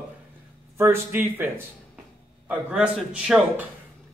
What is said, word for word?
First defense, aggressive choke.